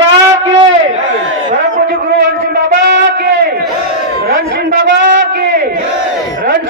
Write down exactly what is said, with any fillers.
धर्मपुर गुरु रणसिंह बाबा की रणसिंह बाबा की रण